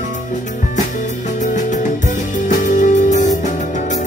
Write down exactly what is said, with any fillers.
(no speech)